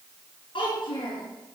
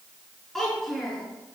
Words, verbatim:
Enter.